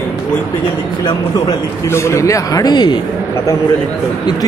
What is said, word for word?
ওই পেজে লিখছিলাম বলে ওরা লিখছিল বলে হাড়ে খাতা মুড়ে লিখতো।